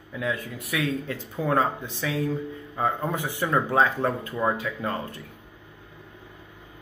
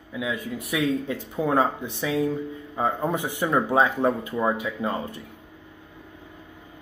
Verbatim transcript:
And as you can see, it's pulling out the same, uh, almost a similar black level to our technology.